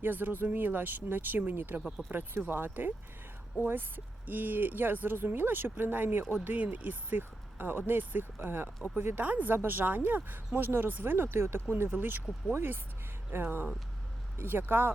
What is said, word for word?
я зрозуміла, над чим мені треба попрацювати. Ось, і я зрозуміла, що принаймні один із цих, одне з цих оповідань за бажання можна розвинути таку невеличку повість, яка